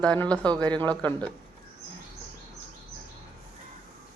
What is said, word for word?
അതിനുള്ള സൗകര്യങ്ങളൊക്കെ ഉണ്ട്.